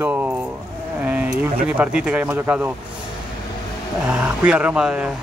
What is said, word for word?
Le ultime partite che abbiamo giocato qui a Roma